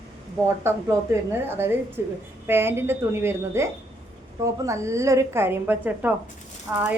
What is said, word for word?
Bottom cloth വരുന്നത്, അതായത് പാൻറ്റിൻ്റെ തുണി വരുന്നത്. ടോപ്പ് നല്ലൊരു കരിമ്പച്ച കേട്ടോ.